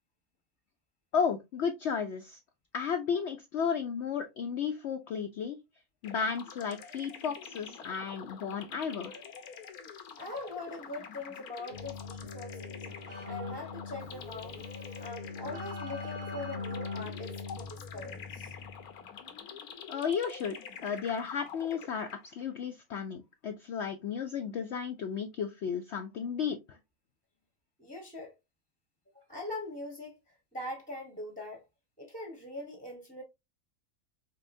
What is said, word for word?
Oh, good choices. I have been exploring more indie folk lately, bands like Fleet Foxes and Bon Iver. I have heard good things about the Fleet Foxes. I'll have to check them out. I'm always looking for a new artist to discover. Oh, you should. Uh, their harmonies are absolutely stunning. It's like music designed to make you feel something deep. You should. I love music that can do that. It can really influence